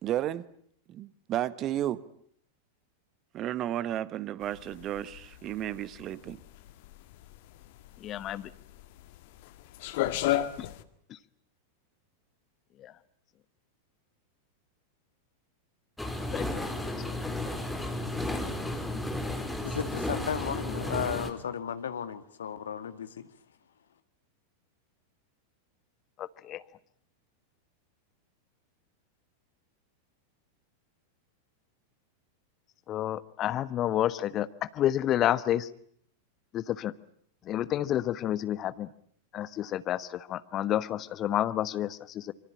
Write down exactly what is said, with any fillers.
Jaren, back to you. I don't know what happened to Pastor Josh. He may be sleeping. Yeah, might be. Scratch that. Yeah. Uh, sorry, Monday morning, so probably busy. Okay. So I have no words. Like uh, basically, last days reception. Everything is a reception basically happening, as you said, Pastor. Josh was, as well, Pastor, yes, as you said.